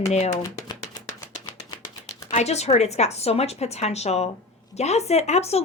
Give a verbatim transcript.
new. I just heard it's got so much potential. Yes, it absolutely